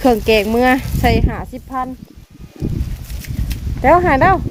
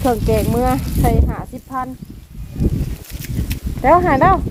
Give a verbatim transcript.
เครื่องแกงเมื่อใส่หาสิบพันเดี๋ยวหาเด้า